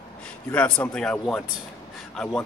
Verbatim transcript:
You have something I want. I want